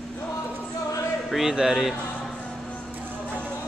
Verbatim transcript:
Breathe, Eddie.